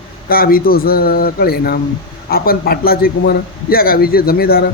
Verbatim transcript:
का भीतोस कळे ना. आपण पाटलाचे कुमार, या गावीचे जमीदार.